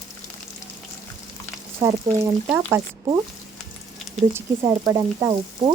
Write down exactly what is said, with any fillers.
సరిపోయేంత పసుపు, రుచికి సరిపడంత ఉప్పు,